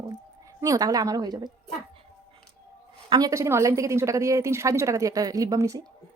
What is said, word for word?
নিও, তাহলে আমারও হয়ে যাবে। আমি একটা সেদিন অনলাইন থেকে তিনশো টাকা দিয়ে তিনশো সাড়ে তিনশো টাকা দিয়ে একটা লিপ বাম নিছি,